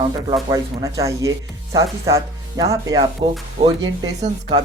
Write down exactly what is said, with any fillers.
Counter clockwise होना चाहिए। साथ ही साथ यहाँ पे आपको ओरिएंटेशंस का